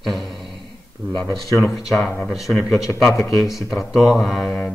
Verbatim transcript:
eh, la versione ufficiale, la versione più accettata è che si trattò eh,